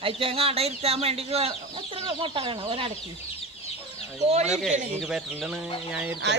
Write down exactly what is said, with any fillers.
അയച്ചങ്ങ അടയിരുത്താൻ വേണ്ടി എത്ര മുട്ട വേണം ഒരടക്കി?